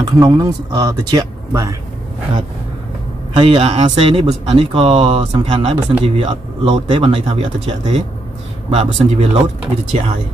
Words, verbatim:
nông nâng từ chẹt bà hay ac này anh ấy có sầm khăn đấy bớt sân chỉ vì lột tế bên này thà vì từ chẹt thế bà bớt sân chỉ vì lột vì từ chẹt hay